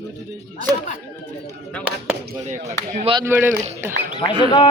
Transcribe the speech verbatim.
बहुत बड़े बेटा।